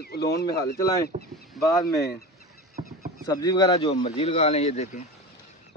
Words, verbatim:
Loan में हल चलाएं, बाद में सब्जी वगैरह जो मर्जी लगा लें। ये देखें